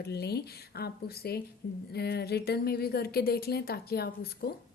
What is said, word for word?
लें, आप उसे रिटर्न में भी करके देख लें ताकि आप उसको